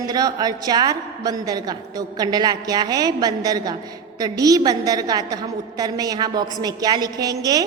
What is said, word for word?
केंद्र और चार बंदरगाह। तो कंडला क्या है? बंदरगाह। तो डी बंदरगाह। तो हम उत्तर में यहाँ बॉक्स में क्या लिखेंगे?